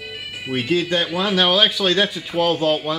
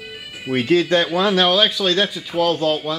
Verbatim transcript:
We did that one. No, well, actually that's a twelve volt one.